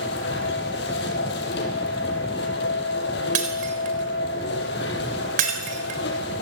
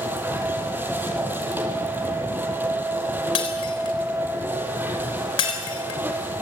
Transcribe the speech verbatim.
(no speech)